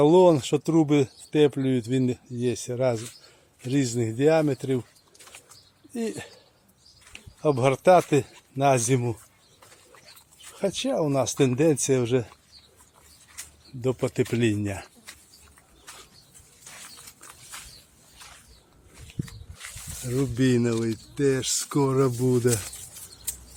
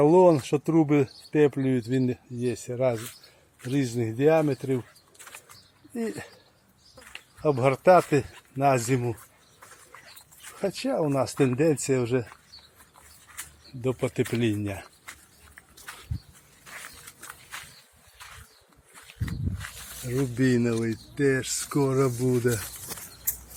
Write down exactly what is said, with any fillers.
Балон, що труби втеплюють, він є раз, різних діаметрів. І обгортати на зиму. Хоча у нас тенденція вже до потепління. Рубіновий теж скоро буде.